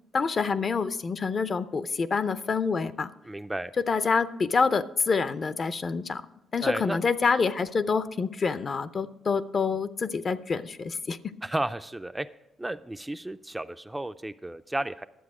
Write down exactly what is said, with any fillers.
当时还没有形成这种补习班的氛围吧，明白。就大家比较的自然地在生长，但是哎，那可能在家里还是都挺卷的，都都都自己在卷学习。是的，哎，那你其实小的时候这个家里还